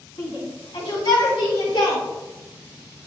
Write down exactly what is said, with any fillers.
And you'll never see me again.